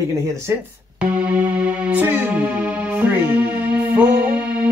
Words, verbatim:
You're going to hear the synth. Two, three, four.